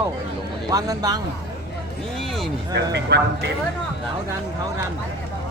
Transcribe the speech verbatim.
วันมันบังนี่นี่เขาดันเขาดัน